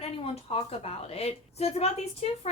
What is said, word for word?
anyone talk about it. So it's about these two friends